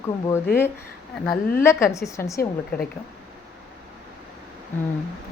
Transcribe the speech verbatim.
இருக்கும்போது நல்ல கன்சிஸ்டன்சி உங்களுக்கு கிடைக்கும்.